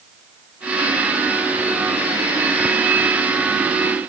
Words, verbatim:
(no speech)